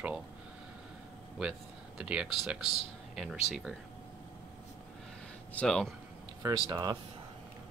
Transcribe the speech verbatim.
control with the D X six and receiver. So first off,